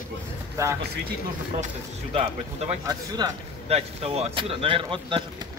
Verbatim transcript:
Да. Посветить нужно просто сюда, поэтому давайте отсюда, дайте того, отсюда, наверное, вот даже